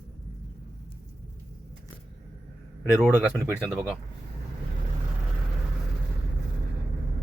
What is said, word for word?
அப்படியே road cross பண்ணி போயிடுச்சு அந்த பக்கம்.